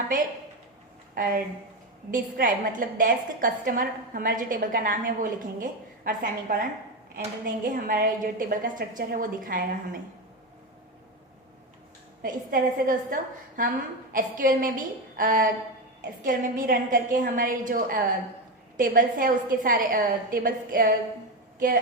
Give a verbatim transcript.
पे डिस्क्राइब मतलब desk customer हमारे जो टेबल का नाम है वो लिखेंगे और सेमीकोलन एंटर देंगे, हमारे जो टेबल का स्ट्रक्चर है वो दिखाएगा हमें। तो इस तरह से दोस्तों हम एसक्यूएल में भी एसक्यूएल में भी रन करके हमारे जो टेबल्स है उसके सारे टेबल्स